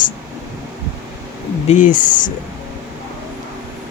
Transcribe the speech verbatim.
বিশ